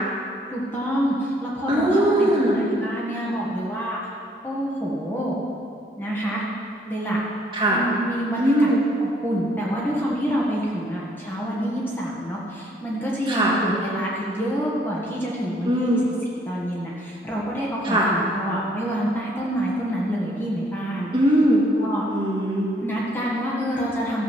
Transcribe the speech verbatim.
ถูกต้อง แล้วพออเราเข้าไปข้างในา บ้านเนี่ยบอกเลยว่า โอ้โฮ นะคะ เลยล่ะ ค่ะ มันมีบรอืรยากาศที่ม อบอุ่น แต่ว่าด้วยความที่เราไปถึงอะเช้าวันที่ ยี่บสาม เนาะ มันก็จะคยั่งเหลืะ อเวลาอีกเยอะกว่าที่จะถึงวัอืนที่ สิบสี่ ม ตอนเย็นน่ะ เราก็ได้เอาขคอง่ะ ของเราอะไปวางใต้ต้นไม้ต้นนั้นเลยที่อยู่ในบ้าน อืม ก็ อืม นัดกันว่า เออ เราจะทำ